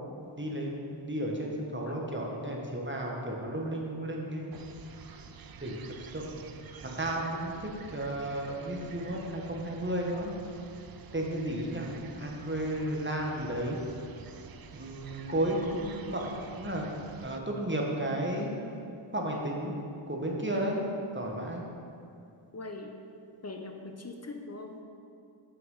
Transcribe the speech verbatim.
đi lên đi ở trên sân khấu là kiểu đèn chiếu vào kiểu nó lung linh lung linh ấy, đỉnh thực sự. Và tao cũng thích uh, Miss Universe hai không hai không nữa, tên cái gì nhỉ, Andrea gì đấy. Cô ấy cũng gọi là uh, tốt nghiệp cái khoa máy tính của bên kia đấy, giỏi vãi. Uầy, vẻ đẹp và tri thức đúng không?